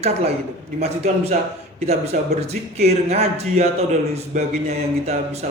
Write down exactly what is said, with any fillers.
dekat lah gitu. Di masjid itu kan bisa kita bisa berzikir, ngaji atau dan lain sebagainya yang kita bisa